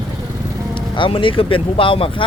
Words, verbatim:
อ้าวมื้อนี้คือเป็นผู้เบามาค่า